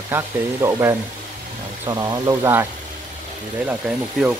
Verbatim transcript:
các cái độ bền cho nó lâu dài. Thì đấy là cái mục tiêu